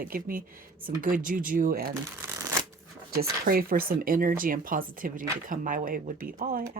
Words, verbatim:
Give me some good juju and just pray for some energy and positivity to come my way would be all I ask.